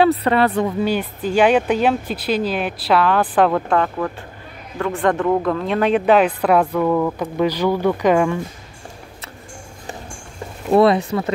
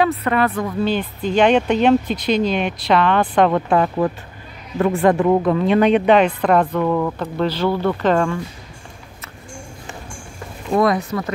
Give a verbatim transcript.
Ем сразу вместе. Я это ем в течение часа, вот так вот, друг за другом. Не наедаюсь сразу, как бы желудок. Ой, смотри.